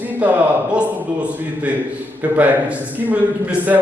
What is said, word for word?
Освіта, доступ до освіти, тепер і в сільській місцевості.